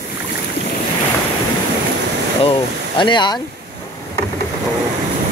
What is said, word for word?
Oh, ano yan?